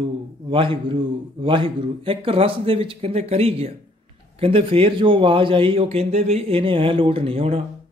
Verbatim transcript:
ਵਾਹਿਗੁਰੂ ਵਾਹਿਗੁਰੂ। ਇੱਕ ਰਸ ਦੇ ਵਿੱਚ ਕਹਿੰਦੇ ਕਰੀ ਗਿਆ। ਕਹਿੰਦੇ ਫੇਰ ਜੋ ਆਵਾਜ਼ ਆਈ ਉਹ ਕਹਿੰਦੇ ਵੀ ਇਹਨੇ ਐ ਲੋਟ ਨਹੀਂ ਆਉਣਾ,